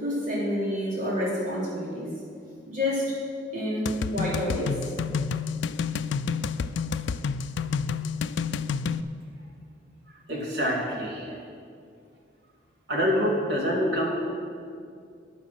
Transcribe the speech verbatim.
to ceremonies or responsibilities, just in quieter ways. Exactly. Adulthood doesn't come